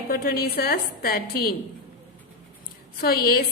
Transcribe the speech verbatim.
hypotenuse as thirteen. So A C